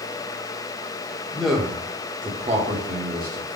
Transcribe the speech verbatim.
No, the proper thing was to